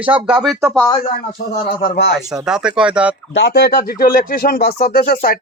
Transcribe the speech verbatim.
এসব গাভীর তো পাওয়া যায় না সচরাচর ভাই। আচ্ছা দাঁতে কয় দাঁত? দাঁতে এটা দ্বিতীয় ইলেকট্রিশিয়ান বাচ্চা দিয়েছে,